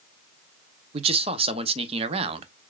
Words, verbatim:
We just saw someone sneaking around.